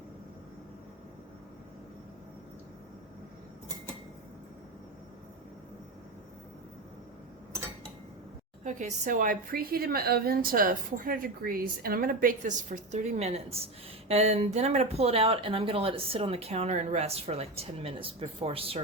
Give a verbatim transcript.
Okay, so I preheated my oven to four hundred degrees, and I'm going to bake this for thirty minutes. And then I'm going to pull it out, and I'm going to let it sit on the counter and rest for like ten minutes before serving.